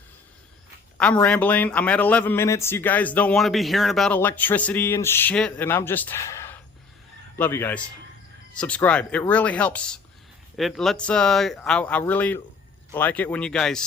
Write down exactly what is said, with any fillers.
I'm rambling. I'm at eleven minutes. You guys don't want to be hearing about electricity and shit. And I'm just, love you guys. Subscribe. It really helps. It lets, uh, I, I really like it when you guys